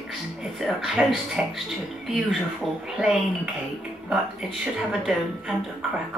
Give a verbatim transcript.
It's a close textured, beautiful, plain cake, but it should have a dough and a crack